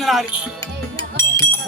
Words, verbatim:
சொன்னாரு.